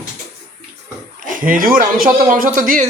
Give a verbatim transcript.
খেজুর আমসত্ব আমসত্ব দিয়ে